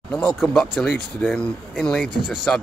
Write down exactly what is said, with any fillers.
And welcome back to Leeds today, and in Leeds it's a sad